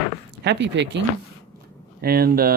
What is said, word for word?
happy picking, and uh,